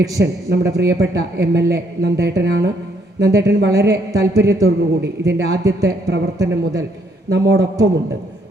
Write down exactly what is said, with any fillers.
അധ്യക്ഷൻ നമ്മുടെ പ്രിയപ്പെട്ട എം എൽ എ നന്ദേട്ടനാണ്. നന്ദേട്ടൻ വളരെ താല്പര്യത്തോടു കൂടി ഇതിൻ്റെ ആദ്യത്തെ പ്രവർത്തനം മുതൽ നമ്മോടൊപ്പമുണ്ട്.